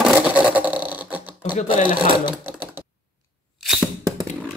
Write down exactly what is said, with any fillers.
بقى ممكن اطلع لحاله.